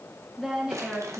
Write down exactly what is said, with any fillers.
Then Eric